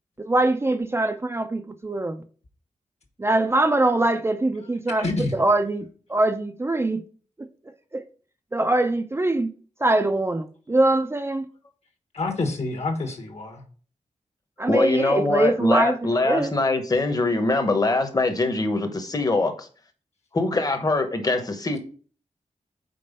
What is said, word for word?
That's why you can't be trying to crown people too early. Now, his mama don't like that people keep trying to put the R G R G three, the R G three title on him. You know what I'm saying? I can see, I can see why. I mean, well, you know what? Last, last night's injury, remember, last night's injury was with the Seahawks. Who got hurt against the Seahawks?